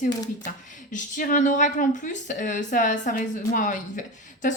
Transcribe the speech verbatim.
théorique. Hein. Je tire un oracle en plus, euh, ça, ça résonne. Moi, il va... De toute